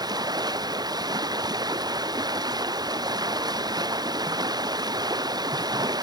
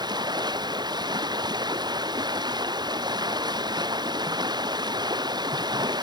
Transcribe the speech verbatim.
(no speech)